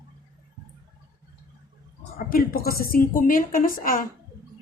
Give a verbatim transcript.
Apil pa ka sa singko mil kanas ah.